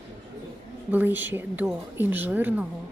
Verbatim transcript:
ближче до інжирного,